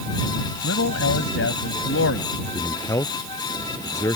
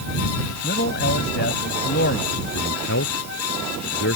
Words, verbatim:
Little Ella's death was glorious, giving health, exertion,